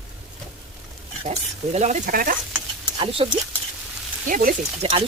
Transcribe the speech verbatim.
ব্যাস হয়ে গেল আমাদের ঝাঁকা রাখা আলু সবজি। কে বলেছে যে আলু